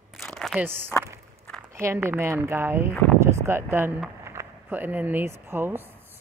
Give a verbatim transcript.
his handyman guy just got done putting in these posts.